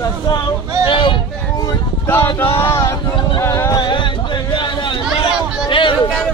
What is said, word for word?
Nação eu fui danado. Eu quero